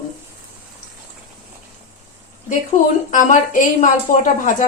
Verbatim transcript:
দেখুন আমার এই মালপোয়াটা ভাজা